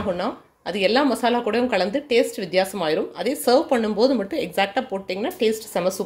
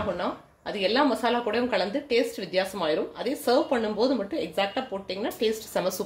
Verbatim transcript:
ஆகும்னா அது எல்லா மசாலா கூடயும் கலந்து டேஸ்ட் வித்தியாசமாயிரும். அதே சர்வ் பண்ணும்போது மட்டும் எக்ஸாக்டா போட்டீங்கன்னா டேஸ்ட் செம